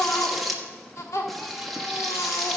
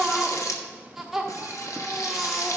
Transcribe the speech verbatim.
(no speech)